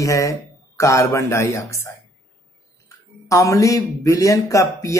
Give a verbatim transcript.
है carbon dioxide. अम्लीय विलयन का पीएच